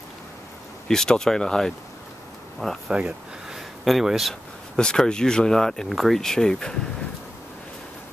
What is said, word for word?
He's still trying to hide. What a faggot. Anyways, this car is usually not in great shape.